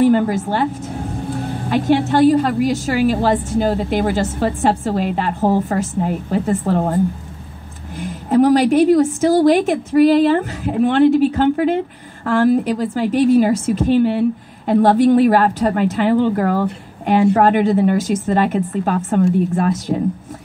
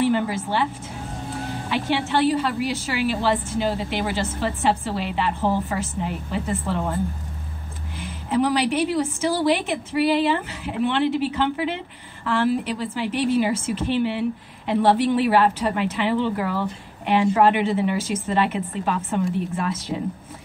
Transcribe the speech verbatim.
members left. I can't tell you how reassuring it was to know that they were just footsteps away that whole first night with this little one. And when my baby was still awake at three A M and wanted to be comforted, um, it was my baby nurse who came in and lovingly wrapped up my tiny little girl and brought her to the nursery so that I could sleep off some of the exhaustion.